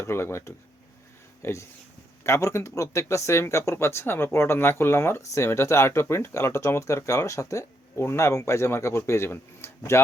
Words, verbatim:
লাগবে একটু। এই যে কাপড় কিন্তু প্রত্যেকটা সেম কাপড় পাচ্ছে, আমরা পুরোটা না করলাম আর সেম। এটা হচ্ছে আরেকটা প্রিন্ট, কালারটা চমৎকার কালার, সাথে ওড়না এবং পায়জামার কাপড় পেয়ে যাবেন। যা